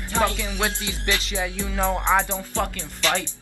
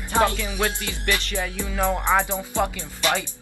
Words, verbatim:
Fucking with these bitch, yeah, you know I don't fucking fight.